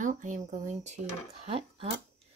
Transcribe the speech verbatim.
Now I am going to cut up